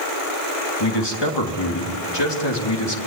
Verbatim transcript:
We discover beauty just as we discover